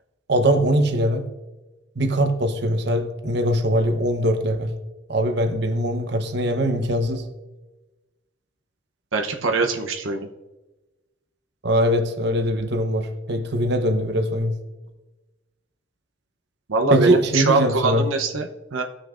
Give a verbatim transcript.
Adam on iki level. Bir kart basıyor mesela Mega Şövalye on dört level. Abi ben benim onun karşısına yemem imkansız. Belki para yatırmıştır oyunu. Aa, evet öyle de bir durum var. Pay to win'e döndü biraz oyun. Vallahi Peki benim şey şu an diyeceğim kullandığım sana. nesne... Ha.